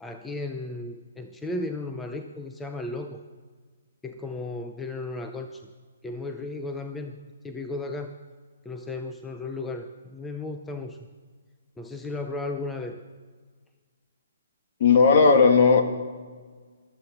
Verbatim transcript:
Aquí en, en Chile tienen unos mariscos que se llaman locos, que es como tienen una concha, que es muy rico también, es típico de acá, que no se ve mucho en otros lugares. A mí me gusta mucho. No sé si lo has probado alguna vez. No, la verdad, no.